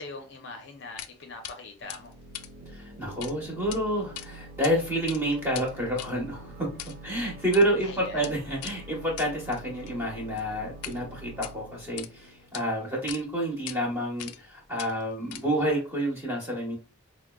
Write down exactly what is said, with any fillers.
sa yung imahe na ipinapakita mo? Naku, siguro dahil feeling main character ako 'no. Siguro Ayan. importante importante sa'kin yung imahe na pinapakita ko kasi, ah, sa tingin ko hindi lamang, um, buhay ko yung sinasalamin